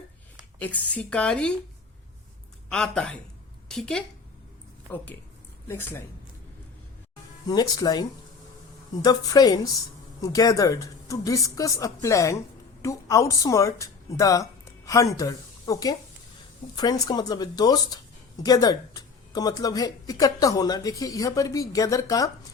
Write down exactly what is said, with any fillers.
एक शिकारी आता है, ठीक है। Okay, next line. Next line, the friends gathered to discuss a plan to outsmart the hunter। Okay, friends का मतलब है दोस्त, gathered का मतलब है इकट्ठा होना। देखिए यहाँ पर भी गैदर का